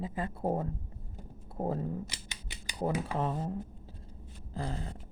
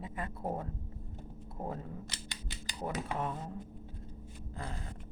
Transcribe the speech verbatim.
นะคะโคนโคนโคนของเอ่อ